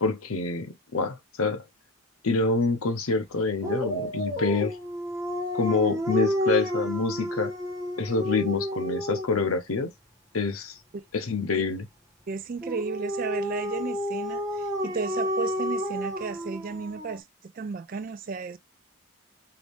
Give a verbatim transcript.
porque, guau, o sea, ir a un concierto de ella o- y ver cómo mezcla esa música, esos ritmos con esas coreografías, es, es increíble. Es increíble, o sea, verla a ella en escena y toda esa puesta en escena que hace ella, a mí me parece tan bacano, o sea, es